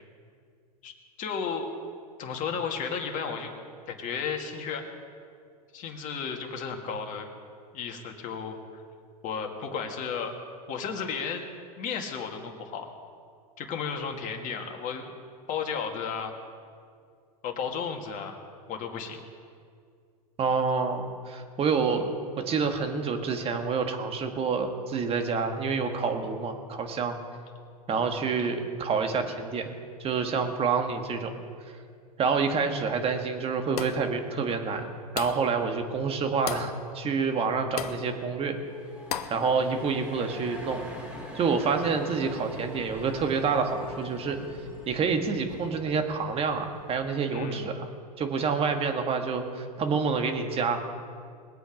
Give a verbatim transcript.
就怎么说呢？我学的一半，我就感觉兴趣兴致就不是很高的意思。就我不管是我甚至连面食我都弄不好，就更不用说甜点了。我包饺子啊，我包粽子啊，我都不行。哦，我有，我记得很久之前我有尝试过自己在家，因为有烤炉嘛，烤箱，然后去烤一下甜点，就是像 brownie 这种。然后一开始还担心就是会不会特别特别难，然后后来我就公式化的去网上找那些攻略，然后一步一步的去弄。就我发现自己烤甜点有个特别大的好处，就是你可以自己控制那些糖量啊，还有那些油脂嗯，啊，就不像外面的话就它猛猛的给你加。